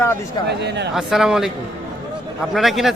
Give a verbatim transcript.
আসসালামু আলাইকুম। আপনারা কিনা